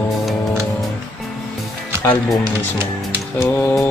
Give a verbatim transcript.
album mismo. So